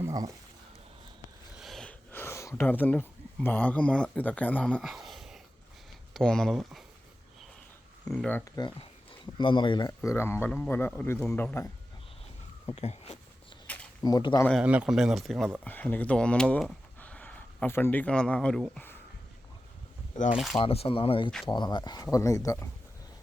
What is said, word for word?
എന്നാണ്. കൊട്ടാരത്തിൻ്റെ ഭാഗമാണ് ഇതൊക്കെ എന്നാണ് തോന്നണത്. ബാക്കിൽ എന്താണെന്നറിയില്ല, ഇതൊരു അമ്പലം പോലെ ഒരു ഇതുണ്ട് അവിടെ. ഓക്കെ, മുറ്റത്താണ് ഞാൻ എന്നെ കൊണ്ടുപോയി നിർത്തിക്കണത്. എനിക്ക് തോന്നുന്നത് ആ ഫ്രണ്ടിൽ കാണുന്ന ആ ഒരു ഇതാണ് പാലസ് എന്നാണ് എനിക്ക് തോന്നുന്നത്. അതുപോലെ ഇത്